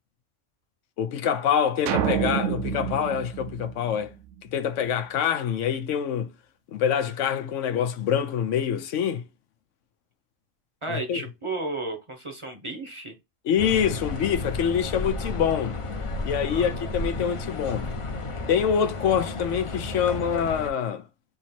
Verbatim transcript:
O pica-pau tenta pegar. O pica-pau, eu acho que é o pica-pau, é. Que tenta pegar a carne e aí tem um, um pedaço de carne com um negócio branco no meio, assim. Ah, Não é sei. tipo como se fosse um bife? Isso, um bife, aquele ali chama o T-bone. E aí aqui também tem um T-bone. Tem um outro corte também que chama.